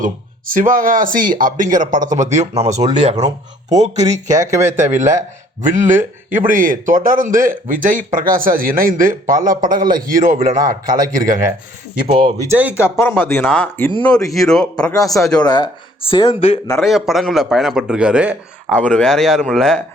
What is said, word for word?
சிவகாசி அப்படிங்கிற படத்தை பற்றியும் நம்ம சொல்லி ஆகணும். போக்கிரி கேட்கவே தேவையில்லை, வில்லு, இப்படி தொடர்ந்து விஜய் பிரகாஷ்ராஜ் இணைந்து பல படங்களில் ஹீரோ வில்லனா கலக்கியிருக்காங்க. இப்போது விஜய்க்கு அப்புறம் பார்த்தீங்கன்னா இன்னொரு ஹீரோ பிரகாஷ்ராஜோட சேர்ந்து நிறைய படங்களில் பயணப்பட்டிருக்காரு. அவர் வேற யாரும் இல்லை,